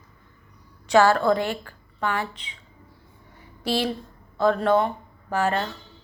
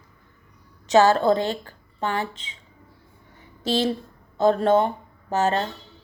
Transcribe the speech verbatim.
चार और एक पाँच, तीन और नौ बारह,